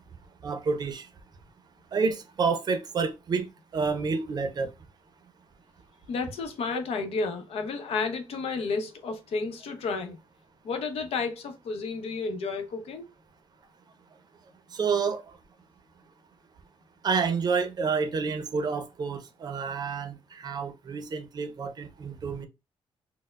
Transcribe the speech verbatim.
uh, protein. It's perfect for quick uh, meal later. That's a smart idea. I will add it to my list of things to try. What other types of cuisine do you enjoy cooking? So I enjoy uh, Italian food, of course, uh, and have recently gotten into